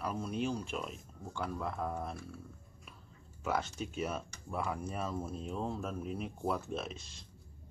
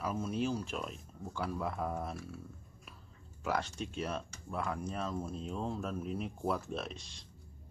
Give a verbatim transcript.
aluminium coy, bukan bahan plastik ya, bahannya aluminium dan ini kuat guys.